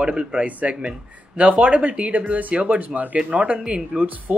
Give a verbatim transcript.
affordable price segment. The affordable T W S earbuds market not only includes four